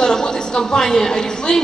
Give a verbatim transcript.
Работает с компанией Oriflame.